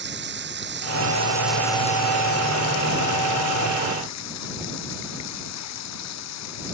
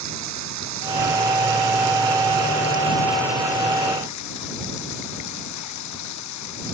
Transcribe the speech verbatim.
(no speech)